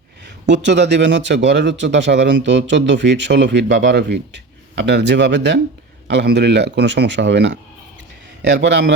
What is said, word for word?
উচ্চতা দিবেন হচ্ছে গড়ের উচ্চতা সাধারণত চোদ্দো ফিট ষোলো ফিট বা বারো ফিট, আপনারা যেভাবে দেন আলহামদুলিল্লাহ কোনো সমস্যা হবে না। এরপর আমরা